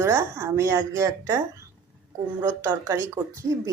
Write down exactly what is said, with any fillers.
বন্ধুরা আমি আজকে একটা কুমড়োর তরকারি করছি।